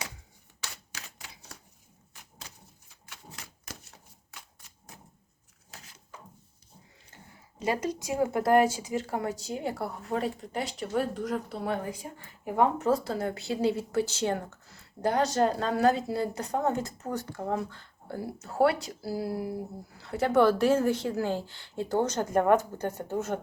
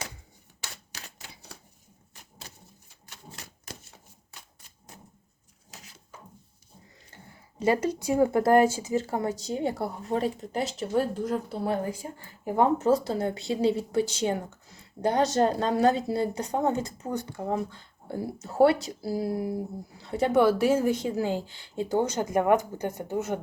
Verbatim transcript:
Для тельців випадає четвірка мечів, яка говорить про те, що ви дуже втомилися і вам просто необхідний відпочинок. Даже, нам навіть не та сама відпустка, вам хоч, хоча б один вихідний, і то вже для вас буде це дуже